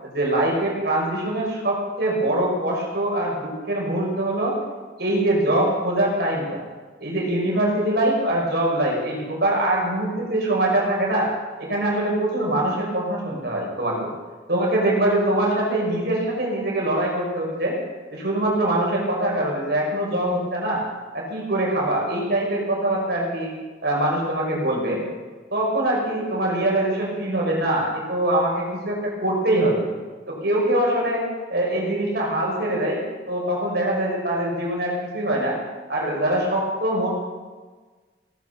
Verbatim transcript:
যে লাইফের ট্রানজিশনের সবচেয়ে বড় কষ্ট আর দুঃখের মুহূর্ত হলো এই যে জব খোঁজার টাইমটা। এই যে ইউনিভার্সিটি লাইফ আর জব লাইফ, এই ঢোকার আগ মুহূর্তে যে সময়টা থাকে না, এখানে আসলে প্রচুর মানুষের কথা শুনতে হয় তোমাকে। তোমাকে দেখবা যে তোমার সাথে নিজের সাথে নিজেকে লড়াই করতে হচ্ছে, যে শুধুমাত্র মানুষের কথার কারণে যে এখনো জব হচ্ছে না, আহ, কি করে খাবা, এই টাইপের কথাবার্তা আর কি। আহ, মানুষ তোমাকে বলবে, তখন আর কি তোমার রিয়েলাইজেশন ফিল হবে, না এ তো আমাকে কিছু একটা করতেই হবে। তো কেউ কেউ আসলে আহ, এই জিনিসটা হাল ছেড়ে দেয়। তো তখন দেখা যায় যে তাদের জীবনে আর কিছুই হয় না। আর যারা শক্ত মন